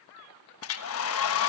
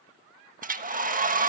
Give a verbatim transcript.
(no speech)